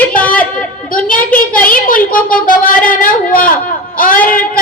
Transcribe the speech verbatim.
बाद दुनिया के कई मुल्कों को गवारा न हुआ और